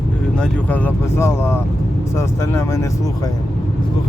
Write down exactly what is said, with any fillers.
Надюха записала, все остальне ми не слухаємо.